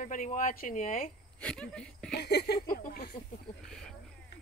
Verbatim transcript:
Everybody watching you, eh?